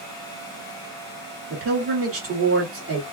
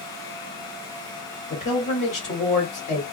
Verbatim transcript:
The pilgrimage towards a